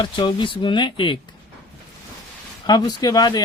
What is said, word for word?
चौबीस गुने एक। अब उसके बाद